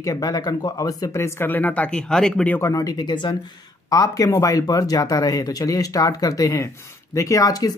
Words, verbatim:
के bell icon को अवश्य प्रेस कर लेना ताकि हर एक वीडियो का नोटिफिकेशन आपके मोबाइल पर जाता रहे। तो चलिए स्टार्ट करते हैं। देखिए आज की इस